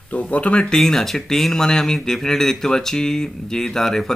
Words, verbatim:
তো প্রথমে টেন আছে, টেন মানে আমি ডেফিনেটলি দেখতে পাচ্ছি যে তার রেফার